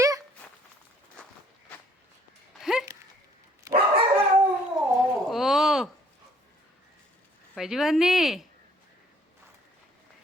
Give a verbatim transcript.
ഓ പരിവന്നേ